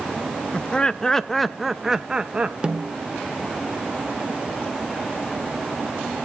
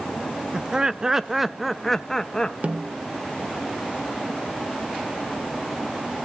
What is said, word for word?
(no speech)